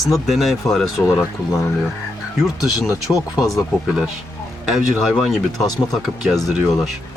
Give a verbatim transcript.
Aslında deney faresi olarak kullanılıyor. Yurt dışında çok fazla popüler. Evcil hayvan gibi tasma takıp gezdiriyorlar.